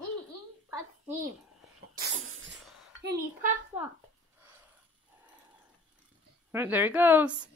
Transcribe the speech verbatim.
He, he puffs steam. And he puffs up. All right, there he goes.